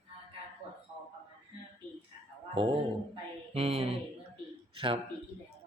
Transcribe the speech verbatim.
การปวดคอประมาณห้าปีค่ะแต่ว่าเพิ่งไปเอ็กซเรย์เมื่อปีปีที่แล้ว